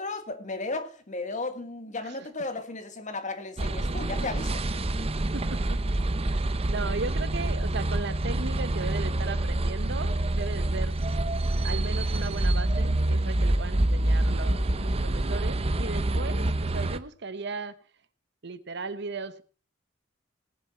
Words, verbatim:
me veo, me veo llamándote todos los fines de semana para que le enseñes tú, ya te aviso. No, yo creo que, o sea, con la técnica que debe de estar aprendiendo, debe de ser al menos una buena base, esa que le puedan enseñar los profesores. Y después, o sea, yo buscaría literal videos